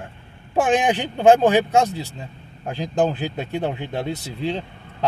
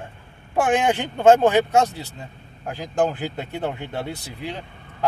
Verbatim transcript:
Porém, a gente não vai morrer por causa disso, né? A gente dá um jeito daqui, dá um jeito dali, se vira.